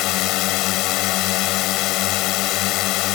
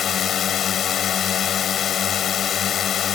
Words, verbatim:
(no speech)